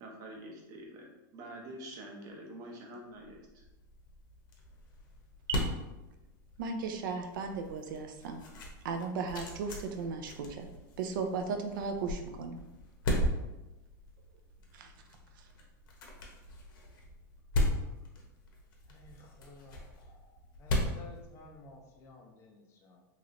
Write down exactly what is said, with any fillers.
نفر یک دقیقه. بعدش جنگله. رو ما که هم نگید. من که شهروند بازی هستم. الان به هر جفتتون مشکوکم. به صحبتاتون فقط گوش میکنم.